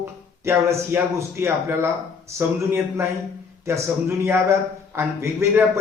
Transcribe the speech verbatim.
त्यावेळेस या गोष्टी आपल्याला समजून येत नाही, त्या समजून याव्यात आणि वेगवेगळ्या